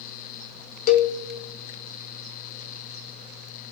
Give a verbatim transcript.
(no speech)